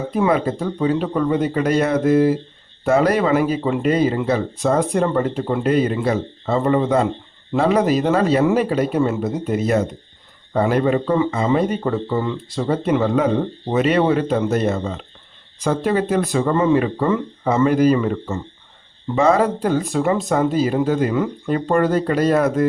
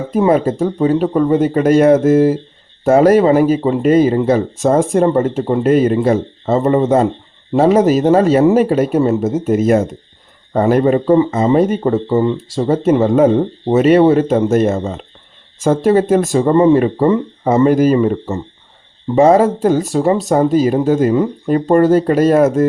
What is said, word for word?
பக்தி மார்க்கத்தில் புரிந்து கொள்வது கிடையாது. தலை வணங்கி கொண்டே இருங்கள், சாஸ்திரம் படித்து கொண்டே இருங்கள், அவ்வளவுதான் நல்லது. இதனால் என்ன கிடைக்கும் என்பது தெரியாது. அனைவருக்கும் அமைதி கொடுக்கும் சுகத்தின் வள்ளல் ஒரே ஒரு தந்தை ஆவார். சத்தியுகத்தில் சுகமும் இருக்கும், அமைதியும் இருக்கும். பாரதத்தில் சுகம் சாந்தி இருந்தது, இப்பொழுது கிடையாது.